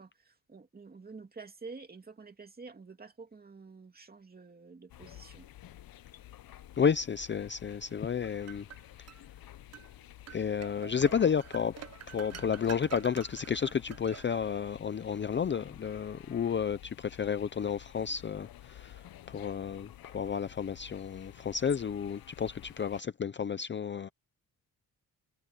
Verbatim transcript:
on, on veut nous placer, et une fois qu'on est placé, on ne veut pas trop qu'on change de, de position. Oui, c'est c'est- c'est- c'est vrai. Et, et, euh, je ne sais pas d'ailleurs pour, pour, pour la boulangerie, par exemple, est-ce que c'est quelque chose que tu pourrais faire euh, en, en Irlande, le- ou euh, tu préférais retourner en France euh, pour, euh, pour avoir la formation française, ou tu penses que tu peux avoir cette même formation? euh,